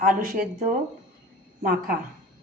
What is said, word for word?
আলু সেদ্ধ মাখা।